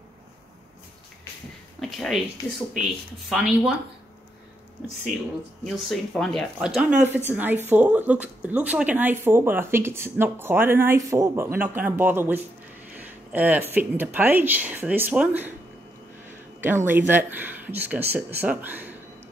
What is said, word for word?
Okay, this will be a funny one. Let's see, we'll, you'll soon find out. I don't know if it's an A four. It looks, it looks like an A four, but I think it's not quite an A four, but we're not going to bother with uh, fitting to page for this one. Going to leave that. I'm just going to set this up.